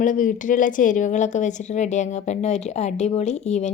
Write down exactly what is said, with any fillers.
നമ്മൾ വീട്ടിലുള്ള ചേരുവകളൊക്കെ വെച്ചിട്ട് റെഡിയാക്കുക. അപ്പം തന്നെ ഒരു അടിപൊളി ഈവനിങ്